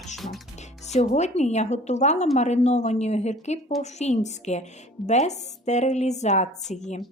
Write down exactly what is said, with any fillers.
смачно. Сьогодні я готувала мариновані огірки по-фінськи, без стерилізації.